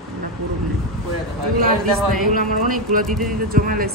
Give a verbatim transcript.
পুরো নাই এগুলো আর দিস না, এগুলো আমার অনেকগুলো দিতে দিতে জমা